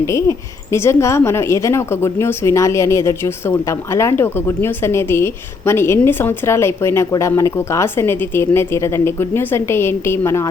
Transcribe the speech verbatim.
అండి నిజంగా మనం ఏదైనా ఒక గుడ్ న్యూస్ వినాలి అని ఎదురు చూస్తూ ఉంటాం. అలాంటి ఒక గుడ్ న్యూస్ అనేది మన ఎన్ని సంవత్సరాలు అయిపోయినా కూడా మనకు ఒక ఆశ అనేది తీరనే తీరదండి. గుడ్ న్యూస్ అంటే ఏంటి? మనం